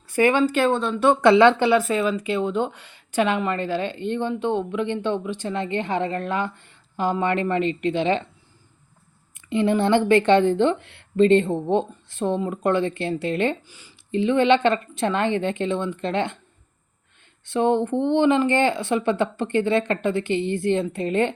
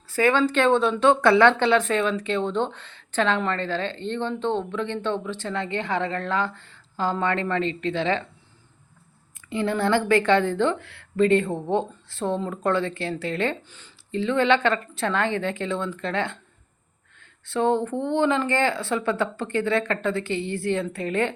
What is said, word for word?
ಸೇವಂತಿಗೆ ಹೂದಂತೂ colour colour ಸೇವಂತಿಗೆ ಹೂದು ಚೆನ್ನಾಗಿ ಮಾಡಿದ್ದಾರೆ. ಈಗಂತೂ ಒಬ್ರಿಗಿಂತ ಒಬ್ಬರು ಚೆನ್ನಾಗಿ ಹಾರಗಳನ್ನ ಮಾಡಿ ಮಾಡಿ ಇಟ್ಟಿದ್ದಾರೆ. ಇನ್ನು ನನಗೆ ಬೇಕಾದಿದ್ದು ಬಿಡಿ ಹೂವು, ಸೊ ಮುಡ್ಕೊಳ್ಳೋದಕ್ಕೆ ಅಂತೇಳಿ. ಇಲ್ಲೂ ಎಲ್ಲ ಕರೆಕ್ಟ್ ಚೆನ್ನಾಗಿದೆ ಕೆಲವೊಂದು ಕಡೆ. ಸೊ ಹೂವು ನನಗೆ ಸ್ವಲ್ಪ ದಪ್ಪಕ್ಕಿದ್ರೆ ಕಟ್ಟೋದಕ್ಕೆ ಈಸಿ ಅಂಥೇಳಿ